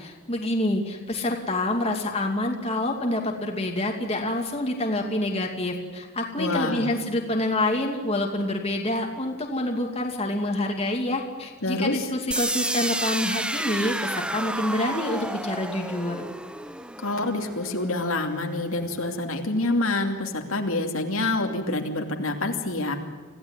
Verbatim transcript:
Begini, peserta merasa aman kalau pendapat berbeda tidak langsung ditanggapi negatif. Akui Wah, kelebihan sudut pandang lain walaupun berbeda untuk menumbuhkan saling menghargai ya. Jika terus diskusi konsisten tanpa menghakimi, peserta makin berani untuk bicara jujur. kalau diskusi udah lama nih dan suasana itu nyaman, peserta biasanya lebih berani berpendapat sih ya.